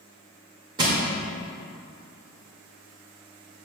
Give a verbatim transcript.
(no speech)